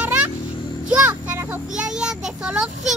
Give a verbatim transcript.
Yo, Sara Sofía Díaz, de Solo cinco.